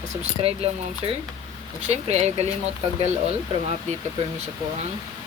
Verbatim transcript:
subscribe lang ma'am sir. At syempre, ayaw kalimot pagdalol para ma-update ka permi sa kuhang